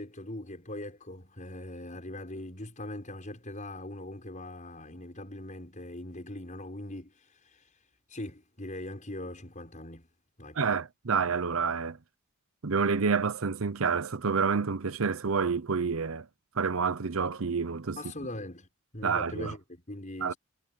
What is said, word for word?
detto tu che poi ecco, eh, arrivati giustamente a una certa età, uno comunque va inevitabilmente in declino, no? Quindi sì, direi anch'io cinquanta anni. Vai. Eh, dai, allora, eh, abbiamo le idee abbastanza in chiaro. È stato veramente un piacere. Se vuoi, poi eh, faremo altri giochi molto simili. Assolutamente, mi ha Dai, fatto allora. piacere, quindi